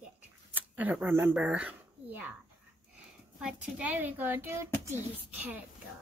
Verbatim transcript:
I don't remember. Yeah. But today we're going to do these candles.